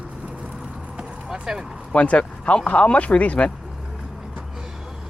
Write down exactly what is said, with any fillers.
one seventy. One seven. How how much for these, man?